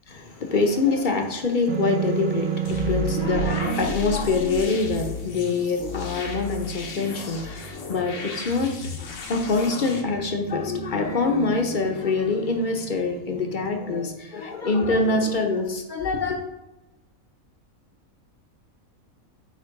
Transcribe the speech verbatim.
The pacing is actually quite deliberate. It builds the atmosphere really well. There are moments of tension, but it's not a constant action fest. I found myself really invested in the characters' internal struggles.